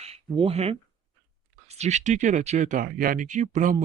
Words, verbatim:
वो है सृष्टि के रचयिता यानी कि ब्रह्म